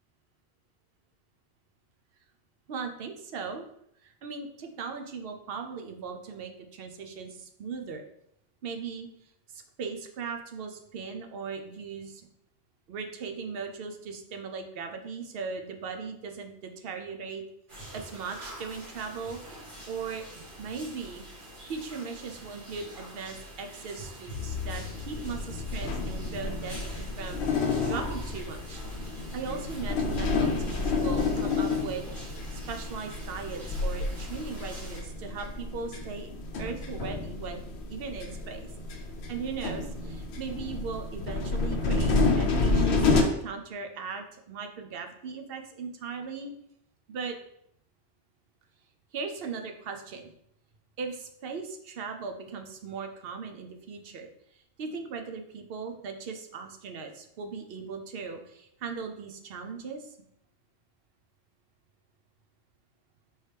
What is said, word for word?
Well, I think so. I mean, technology will probably evolve to make the transition smoother. Maybe spacecraft will spin or use rotating modules to stimulate gravity so the body doesn't deteriorate as much during travel. Or maybe future missions will include advanced exosuits that keep muscle strength and bone density from dropping too much. I also imagine medical teams will come up with specialized diets or training regimens to help people stay Earth ready when even in space. And who knows, maybe we'll eventually create medications that counteract microgravity effects entirely. But here's another question. If space travel becomes more common in the future, do you think regular people, not just astronauts, will be able to handle these challenges?